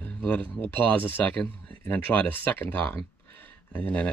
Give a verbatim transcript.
We'll, we'll pause a second and then try it a second time. And then